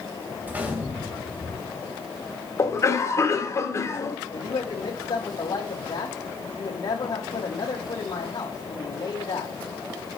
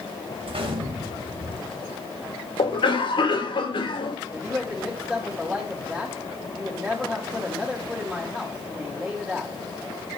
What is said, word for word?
you had been mixed up with the like of that, you would never have put another foot in my house when you laid it out.